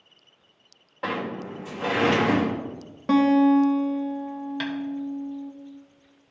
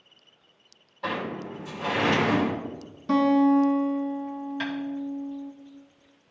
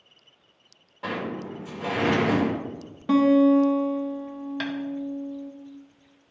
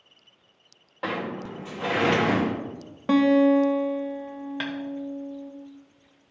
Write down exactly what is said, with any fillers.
(no speech)